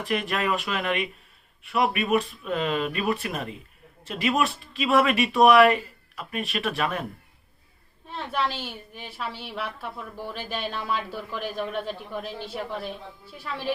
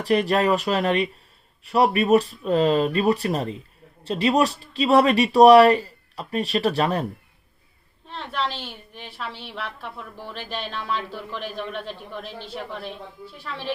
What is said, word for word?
আছে যাই অসহায় নারী সব ডিভোর্স ডিভোর্সি নারী। আচ্ছা, ডিভোর্স কিভাবে দিতে হয় আপনি সেটা জানেন? হ্যাঁ জানি, যে স্বামী ভাত কাপড় বউরে দেয় না, মারধর করে, ঝগড়াঝাটি করে, নেশা করে, সে স্বামীর